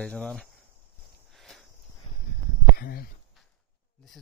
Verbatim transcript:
Deze man.